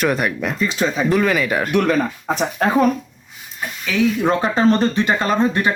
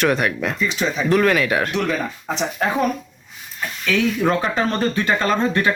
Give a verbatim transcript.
হয়ে থাকবে, ফিক্সড হয়ে থাকবে, দুলবে না, এটা দুলবে না। আচ্ছা, এখন এই রকারটার মধ্যে দুইটা কালার হয়, দুইটা